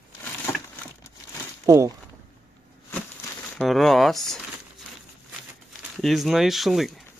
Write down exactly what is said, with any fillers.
О! Раз. І знайшли.